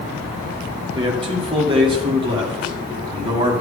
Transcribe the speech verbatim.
We have two full days' food left. No